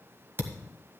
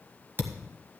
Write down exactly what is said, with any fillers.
(no speech)